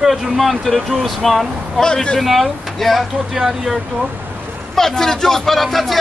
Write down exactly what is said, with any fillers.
Virgin man to the juice man, original. Yeah. Thirty year too. Back to the juice man, thirty